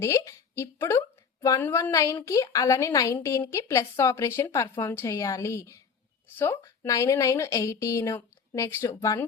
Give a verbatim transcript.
ఇప్పుడు one one nine కి అలానే నైన్టీన్ కి ప్లస్ ఆపరేషన్ పర్ఫామ్ చేయాలి. So nine nine eighteen, next one